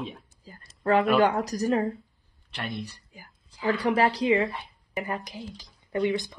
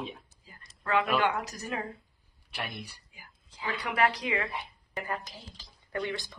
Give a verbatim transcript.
Yeah. Yeah. We're all gonna oh. go out to dinner. Chinese. Yeah. We're gonna come back here and have cake that we were supposed